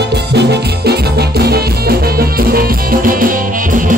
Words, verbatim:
(no speech)